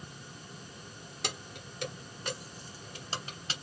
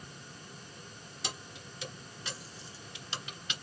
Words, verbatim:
(no speech)